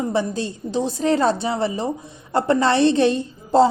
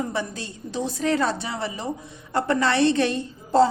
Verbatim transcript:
ਸੰਬੰਧੀ ਦੂਸਰੇ ਰਾਜਾਂ ਵੱਲੋਂ ਅਪਣਾਈ ਗਈ